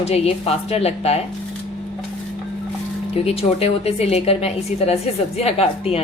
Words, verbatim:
मुझे ये फास्टर लगता है क्योंकि छोटे होते से लेकर मैं इसी तरह से सब्जियां काटती आई।